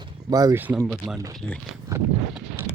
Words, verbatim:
બાવીસ નંબર માંડવી.